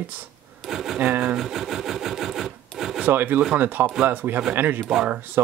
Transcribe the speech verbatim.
And so if you look on the top left, we have an energy bar. So